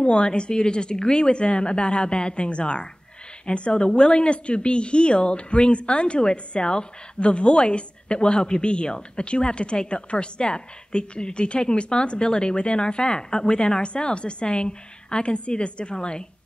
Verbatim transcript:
want is for you to just agree with them about how bad things are. And so the willingness to be healed brings unto itself the voice that will help you be healed. But you have to take the first step, the, the taking responsibility within our fact, uh, within ourselves of saying, I can see this differently.